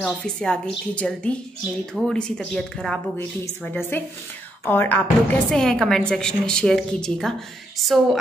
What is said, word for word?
Office से आ गई थी जल्दी, मेरी थोड़ी सी तबीयत ख़राब हो गई थी इस वजह से। और आप लोग कैसे हैं कमेंट सेक्शन में शेयर कीजिएगा। सो so,